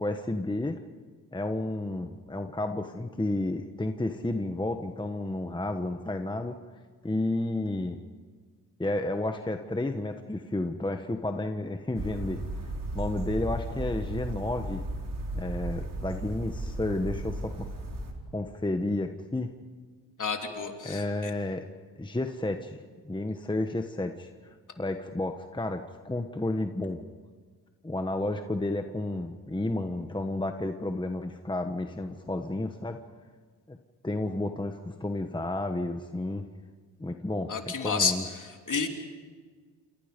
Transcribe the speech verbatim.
U S B é um, é um cabo assim que tem tecido em volta, então não, não rasga, não faz nada. E, e é, eu acho que é três metros de fio, então é fio para dar em vender. O nome dele eu acho que é G nove, é, da GameSir, deixa eu só conferir aqui. Ah, de boa. É G sete, GameSir G sete para Xbox. Cara, que controle bom. O analógico dele é com ímã, então não dá aquele problema de ficar mexendo sozinho, sabe? Tem uns botões customizáveis, assim, muito bom. Ah, que massa. E